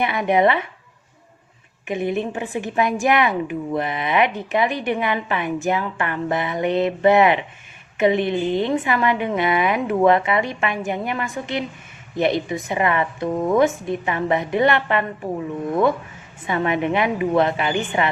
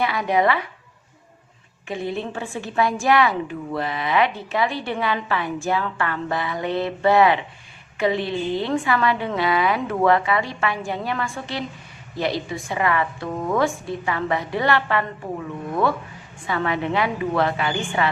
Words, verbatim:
adalah keliling persegi panjang. dua dikali dengan panjang tambah lebar. Keliling sama dengan dua kali panjangnya masukin, yaitu seratus ditambah delapan puluh sama dengan dua kali seratus.